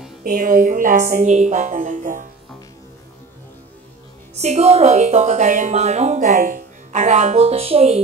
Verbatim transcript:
pero yung lasa niya iba talaga. Siguro ito kagaya mga longgay, arabo to siya eh.